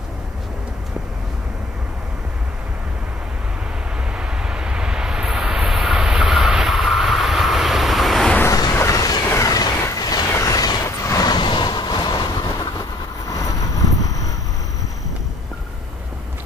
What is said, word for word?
(no speech)